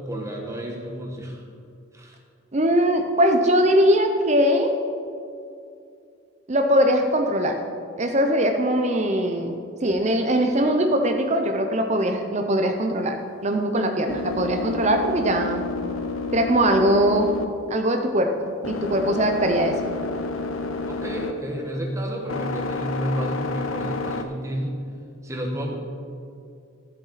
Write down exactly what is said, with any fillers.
colgando ahí, ¿cómo funciona? Mm, pues yo diría que lo podrías controlar. Eso sería como mi... Sí, en, el, en este mundo hipotético yo creo que lo podrías, lo podrías controlar. Lo mismo con la pierna, la podrías controlar porque ya sería como algo, algo de tu cuerpo y tu cuerpo se adaptaría a eso. Ok, ok, en ese caso, pero porque es más útil, si los pongo